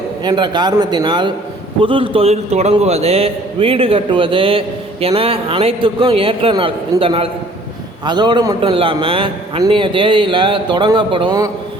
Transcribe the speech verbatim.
என்ற காரணத்தினால் புது தொழில் தொடங்குவது, வீடு கட்டுவது என அனைத்துக்கும் ஏற்ற நாள் இந்த நாள். அதோடு மட்டும் இல்லாமல் அன்றைய தேதியில் தொடங்கப்படும்